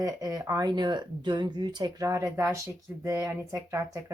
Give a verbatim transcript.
e, aynı döngüyü tekrar eder şekilde hani tekrar tekrar